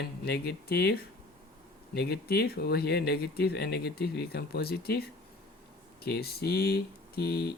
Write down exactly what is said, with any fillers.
negative, negative over here, negative and negative become positive. Okay, C T